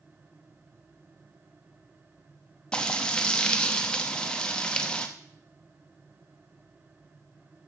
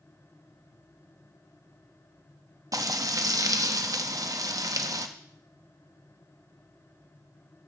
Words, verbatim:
(no speech)